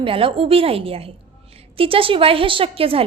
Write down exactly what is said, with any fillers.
तांब्याला उभी राहिली आहे. तिच्याशिवाय हे शक्य झाले